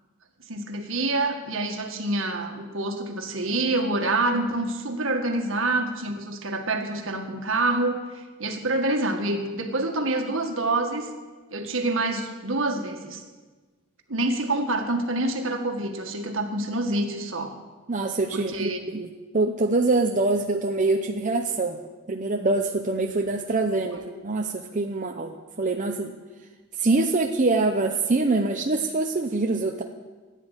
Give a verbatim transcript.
se inscrevia e aí já tinha o posto que você ia, o horário, então super organizado, tinha pessoas que eram perto, pessoas que eram com carro, e é super organizado. E depois eu tomei as duas doses, eu tive mais duas vezes. Nem se compara, tanto que eu nem achei que era Covid, eu achei que eu tava com sinusite só. Nossa, eu Porque tive. to- Todas as doses que eu tomei, eu tive reação. A primeira dose que eu tomei foi da AstraZeneca. Nossa, eu fiquei mal. Falei, nossa, se isso aqui é a vacina, imagina se fosse o vírus. Eu